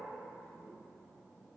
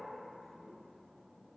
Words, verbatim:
(no speech)